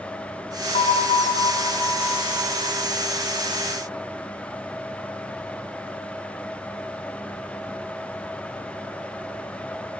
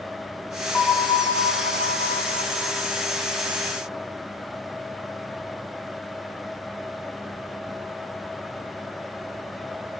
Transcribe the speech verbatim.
(no speech)